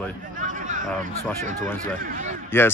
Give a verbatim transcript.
Um, smash it into Wednesday. Yeah.